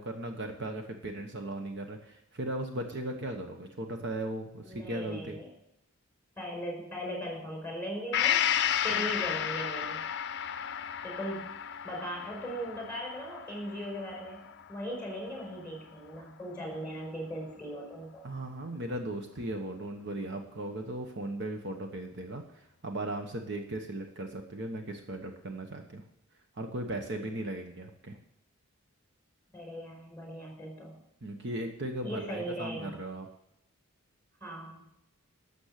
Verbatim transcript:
करना, घर पे आकर फिर पेरेंट्स अलाउ नहीं कर रहे, फिर आप उस बच्चे का क्या करोगे? छोटा सा है वो, उसकी क्या नहीं गलती? नहीं, पहले पहले कंफर्म कर लेंगे ये, फिर ही बोलेंगे मुझे। तो तुम बता तुम बता रहे थे ना एनजीओ के बारे में, वहीं चलेंगे, वहीं देख लेंगे ना, तुम चल लेना जिस दिन फ्री हो तुम तो। हाँ हाँ, मेरा दोस्त ही है वो, डोंट वरी। आप कहोगे तो वो फ़ोन पे भी फ़ोटो भेज देगा। आप आराम से देख के सिलेक्ट कर सकते हो कि मैं किसको अडॉप्ट करना चाहती हूँ, और कोई पैसे भी नहीं लगेंगे आपके। बढ़िया है, बढ़िया फिर तो, क्योंकि एक तो एक ये भलाई सही का काम कर रहेगा। रहे हो आप। हाँ।